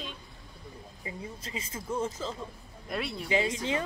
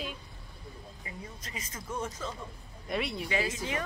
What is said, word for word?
A new place to go, so very new very place to new. go.